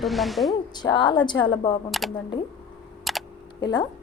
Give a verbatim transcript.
ఉంటుందంటే చాలా చాలా బాగుంటుందండి. ఇలా